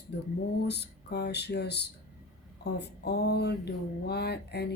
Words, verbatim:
the most cautious of all the wild animals